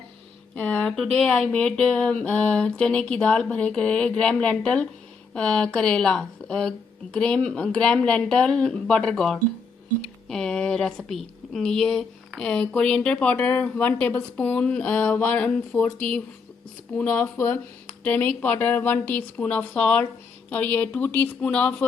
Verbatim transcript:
Today I made चने की दाल भरे करेले, ग्राम लेंटल करेला, ग्रेम ग्राम लेंटल बटर गॉड रेसिपी। ये coriander powder one table spoon, one four tea spoon of turmeric powder, one tea spoon of salt, और ये to tea spoon of